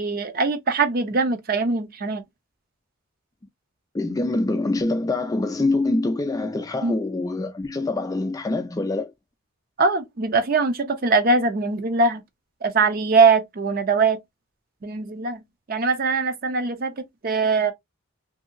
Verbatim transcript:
اي اتحاد بيتجمد في ايام الامتحانات. بيتجمد بالانشطه بتاعته، بس انتوا انتوا كده هتلحقوا انشطه بعد الامتحانات ولا لا؟ اه بيبقى فيها انشطه في الاجازه بننزل لها، فعاليات وندوات بننزل لها. يعني مثلا انا السنه اللي فاتت